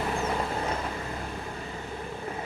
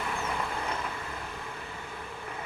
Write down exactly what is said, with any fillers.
(no speech)